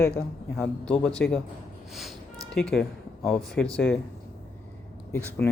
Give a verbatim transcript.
जाएगा, यहाँ दो बचेगा, ठीक है। और फिर से एक्सपोनेंशियल